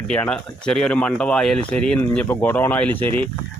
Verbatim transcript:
ാണ് ചെറിയൊരു മണ്ഡപമായാലും ശരി, ഇനിയിപ്പോൾ ഗോഡൗൺ ആയാലും ശരി,